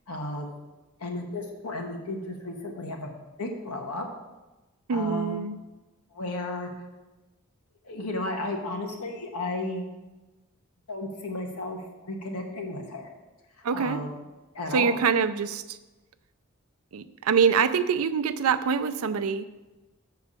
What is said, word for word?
Um, and at this point and we did just recently have a big blow up, um, Mhm. where, you know, I I honestly, I don't see myself reconnecting with her, Okay. um, at So you're all. kind of just y I mean, I think that you can get to that point with somebody